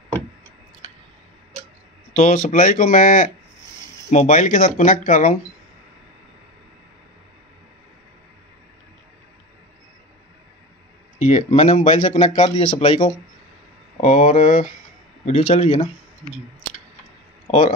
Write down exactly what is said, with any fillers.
तो सप्लाई को मैं मोबाइल के साथ कनेक्ट कर रहा हूँ। ये मैंने मोबाइल से कनेक्ट कर दिया सप्लाई को, और वीडियो चल रही है ना जी। और